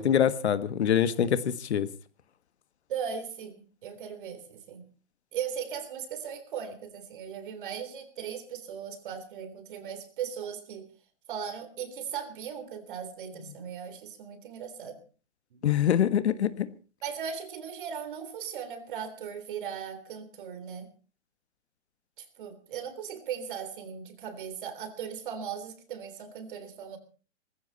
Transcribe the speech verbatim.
Muito engraçado. Um dia a gente tem que assistir esse. Não, sim, eu quero ver esse, sim. Eu sei que as músicas são icônicas, assim, eu já vi mais de três pessoas, quatro, já encontrei mais pessoas que falaram e que sabiam cantar as letras também, eu acho isso muito engraçado. Mas eu acho que no geral não funciona pra ator virar cantor, né? Tipo, eu não consigo pensar assim de cabeça atores famosos que também são cantores famosos.